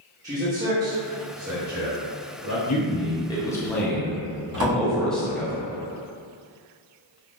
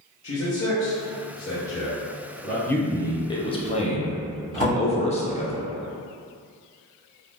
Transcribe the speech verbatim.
She's at six, said Jack. Not mutiny, it was plain. Hung over a slab.